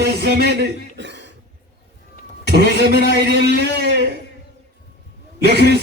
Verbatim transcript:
ዘመን ጥሩ ዘመን አይደለ ለክርስቶስ